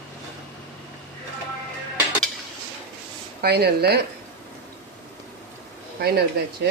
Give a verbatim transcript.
ஃபைனலில் final patch